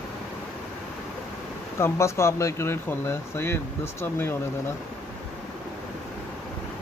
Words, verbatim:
Compass को आपने accurate खोलना है, सही है, डिस्टर्ब नहीं होने देना।